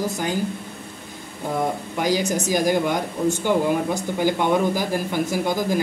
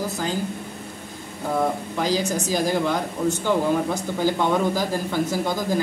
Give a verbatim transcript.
तो sine pi x ऐसे आ जाएगा बाहर और उसका होगा हमारे पास, तो पहले पावर होता है देन फंक्शन का होता है देन